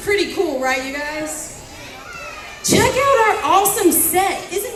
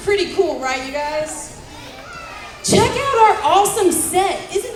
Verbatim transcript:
Pretty cool, right, you guys? Check out our awesome set. Isn't